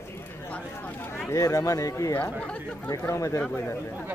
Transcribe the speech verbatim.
ये रमन एक ही है, देख रहा हूँ मैं तेरे को इधर से।